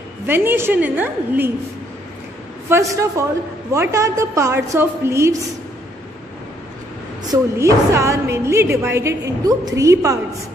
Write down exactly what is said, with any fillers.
Venation in a leaf. First of all, what are the parts of leaves? So leaves are mainly divided into three parts.